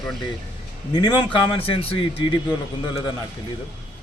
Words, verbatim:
Minimum common sense ఈ TDP వాళ్ళకు ఉందో లేదో నాకు తెలియదు.